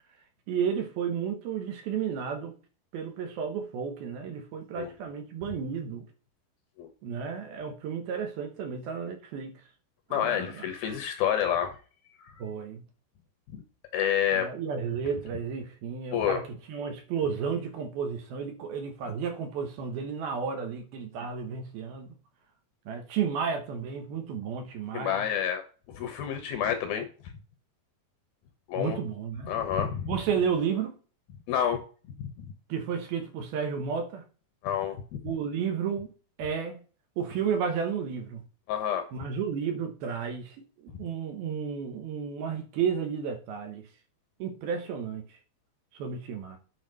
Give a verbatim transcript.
E ele foi muito discriminado pelo pessoal do folk, né, ele foi Sim. praticamente banido, Sim. né, é um filme interessante também, está na Netflix. Não, é, ele fez história lá. Foi. É... E as letras, enfim, eu que tinha uma explosão de composição, ele, ele fazia a composição dele na hora ali que ele estava vivenciando. Né? Tim Maia também, muito bom, Tim Maia. Tim Maia, é. O filme do Tim Maia também. Bom. Muito bom, né? Uhum. Você leu o livro? Não. Que foi escrito por Sérgio Mota? Não. O livro é... O filme é baseado no livro. Uhum. Mas o livro traz um, um, uma riqueza de detalhes impressionante sobre Tim Maia.